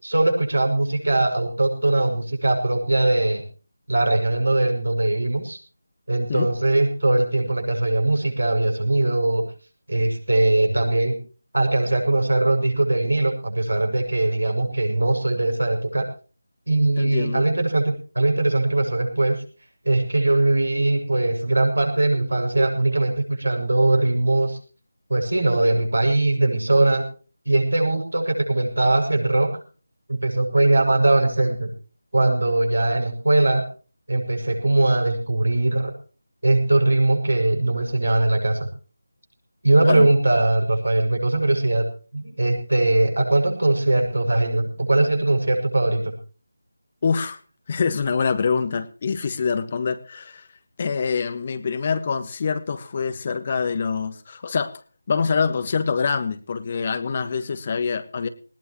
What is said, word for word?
solo escuchaba música autóctona o música propia de la región en donde, donde vivimos. ¿Mm? Entonces, todo el tiempo en la casa había música, había sonido. Este, también alcancé a conocer los discos de vinilo, a pesar de que digamos que no soy de esa época. Y algo Entiendo. interesante, algo interesante que pasó después es que yo viví pues gran parte de mi infancia únicamente escuchando ritmos, pues sí, ¿no? De mi país, de mi zona. Y este gusto que te comentaba hacia el rock empezó fue ya más de adolescente, cuando ya en la escuela empecé como a descubrir estos ritmos que no me enseñaban en la casa. Y una Claro. pregunta, Rafael, me causa curiosidad. Este, ¿a cuántos conciertos has ido? ¿O cuál ha sido tu concierto favorito? Uf, es una buena pregunta y difícil de responder. Eh, mi primer concierto fue cerca de los... O sea, vamos a hablar de conciertos grandes, porque algunas veces había, había